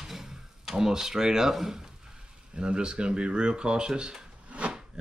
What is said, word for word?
almost straight up, and I'm just going to be real cautious.